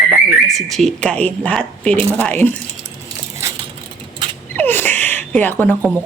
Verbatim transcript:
Bawi na si G. Kain. Lahat pwedeng makain. Kaya ako nang kumukuha.